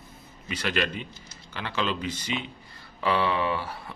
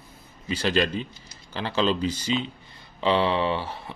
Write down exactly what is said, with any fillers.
Bisa jadi, karena kalau B C uh,